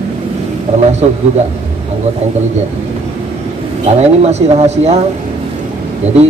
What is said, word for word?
termasuk juga anggota intelijen. Karena ini masih rahasia, jadi